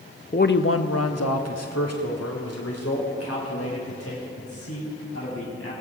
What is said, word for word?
forty-one runs off his first over was a result calculated to take the C out of the F.